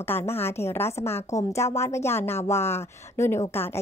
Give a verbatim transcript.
การมหาเถรสมาคมเจ้าวาดวัดยานาวาโดยในโอกาส